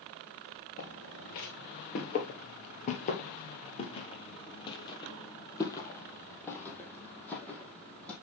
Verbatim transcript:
(no speech)